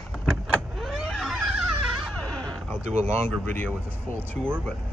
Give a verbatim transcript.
I'll do a longer video with a full tour, but